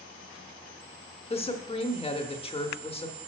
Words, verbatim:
The supreme head of the church was